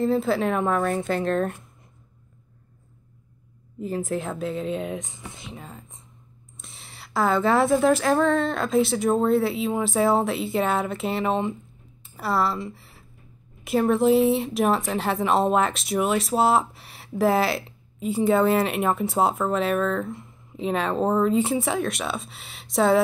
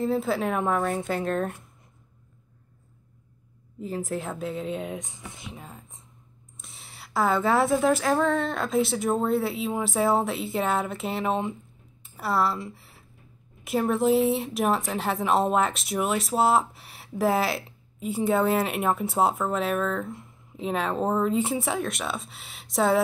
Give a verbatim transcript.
Even putting it on my ring finger, you can see how big it is. Peanuts. Uh, guys, if there's ever a piece of jewelry that you want to sell that you get out of a candle, um, Kimberly Johnson has an all-wax jewelry swap that you can go in and y'all can swap for whatever, you know, or you can sell your stuff. So that's